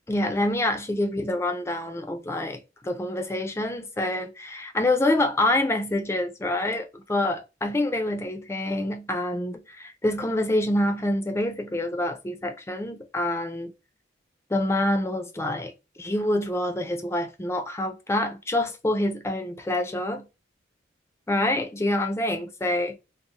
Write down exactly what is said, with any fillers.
Yeah, let me actually give you the rundown of like the conversation. So, and it was over iMessages, right? But I think they were dating and this conversation happened. So basically, it was about C-sections, and the man was like, he would rather his wife not have that just for his own pleasure, right? Do you get what I'm saying? So,